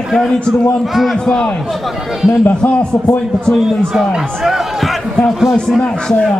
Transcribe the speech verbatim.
Going into the one three five. Remember, half a point between these guys. Look how closely matched they are.